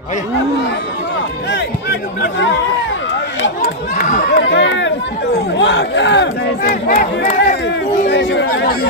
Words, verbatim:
Hey!